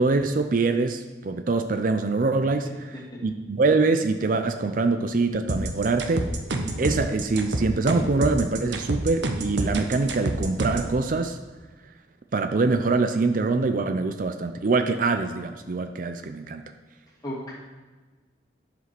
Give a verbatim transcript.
eso, pierdes, porque todos perdemos en los roguelikes, y vuelves y te vas comprando cositas para mejorarte. Esa, si, si empezamos con un roguelike me parece súper, y la mecánica de comprar cosas para poder mejorar la siguiente ronda igual me gusta bastante. Igual que Hades, digamos, igual que Hades, que me encanta. Okay.